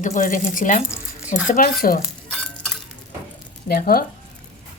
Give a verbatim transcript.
করে রেখেছিলাম, বুঝতে পারছো? দেখো